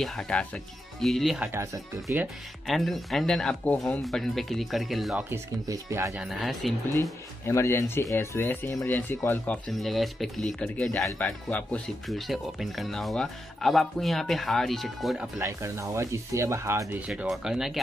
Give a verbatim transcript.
हटा सकते ईजिली हटा सकते हो, ठीक है। एंड एंड देन आपको होम बटन पे क्लिक करके लॉक स्क्रीन पेज पे आ जाना है। Simply emergency SOS emergency call का ऑप्शन मिलेगा, इस पे क्लिक करके डायल पैड को आपको शिफ्ट फिर से ओपन करना होगा। अब आपको यहाँ पे हार्ड रीसेट कोड अप्लाई करना होगा, जिससे अब हार्ड रीसेट होगा। करना क्या